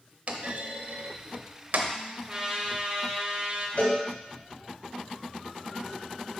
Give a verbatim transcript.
(no speech)